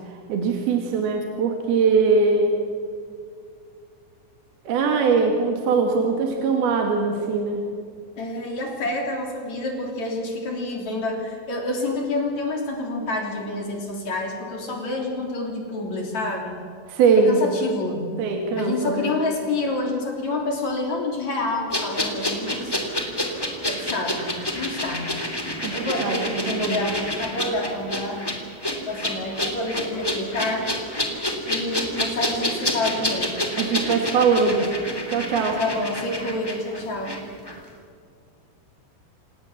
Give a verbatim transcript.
É difícil, né? Porque... Ah, é, como tu falou, são muitas camadas, assim, né? É, e afeta a nossa vida, porque a gente fica ali vendo. a- Eu, eu sinto que eu não tenho mais tanta vontade de ver as redes sociais, porque eu só vejo conteúdo de publi, sabe? É Sei, cansativo. sei, A gente só cansa. queria um respiro, a gente só queria uma pessoa ali realmente real, falando. É chato, é chato. Eu vou lá, eu vou olhar, eu vou olhar para lá, eu vou ver se eu explicar e passar a gente se fala também. A gente vai se falando. Tchau, tchau. Tá bom, se cuida, tchau, tchau.